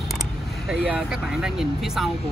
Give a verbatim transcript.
Thì uh, các bạn đang nhìn phía sau của